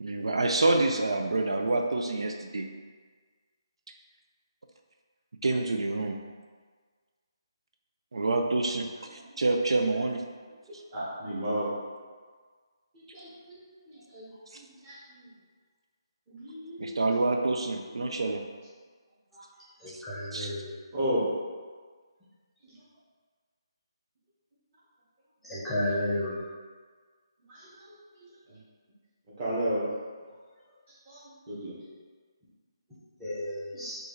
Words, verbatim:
Mm, but I saw this uh, brother who was toasting yesterday. He came to the room. We were toasting. Chair, chair, money. Ah, the ball. Mister Oluwatosin, ló ń ṣẹlẹ̀. Oh. Ẹ káalẹ́ o. Ẹ káalẹ́ o. Yes.